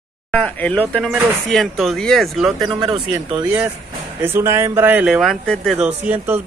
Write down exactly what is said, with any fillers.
El lote número ciento diez, lote número ciento diez, es una hembra de levantes de doscientos